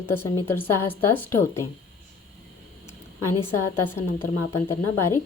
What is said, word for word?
तसं मी तर सहा तास ठेवते आणि सहा तासानंतर मग आपण त्यांना बारीक